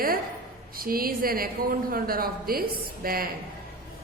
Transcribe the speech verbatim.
She is an account holder of this bank.